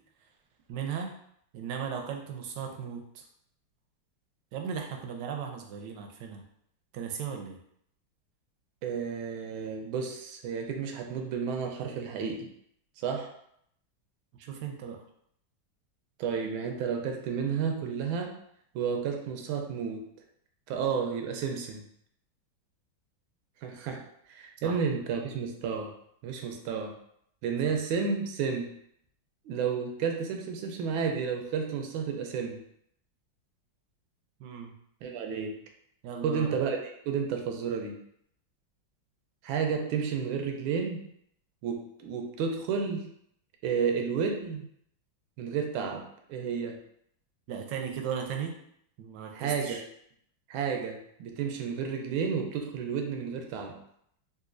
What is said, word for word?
منها، انما لو كلت نصها تموت. يا ابني ده احنا كنا بنلعبها واحنا صغيرين عارفينها. انت ناسيها ولا ايه؟ آه بص، هي أكيد مش هتموت بالمعنى الحرفي الحقيقي، صح؟ شوف انت بقى. طيب يعني أنت لو أكلت منها كلها ولو أكلت نصها تموت، فأه يبقى سمسم. يا ابني صح. أنت مفيش مستوى، مفيش مستوى. لأن هي سم سم، لو كلت سمسم سمسم عادي، لو كلت نصها تبقى سم. امم. عيب عليك. خد انت يلا. بقى دي، خد انت الفزورة دي. حاجة بتمشي من غير رجلين وبت... وبتدخل آه، الودن من غير تعب، ايه هي؟ لا تاني كده ولا تاني؟ ما ركزتش. حاجة حاجة بتمشي من غير رجلين وبتدخل الودن من غير تعب.